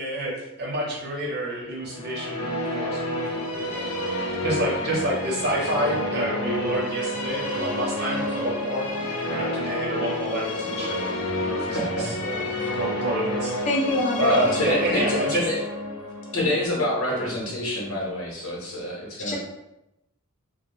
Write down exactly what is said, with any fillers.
a, a much greater elucidation force. Just like just like the sci-fi uh, we learned yesterday, or last time, or, or uh, today, the local language and physics uh, products. Thank you. Uh, today, today, today is about representation, by the way, so it's uh, it's gonna.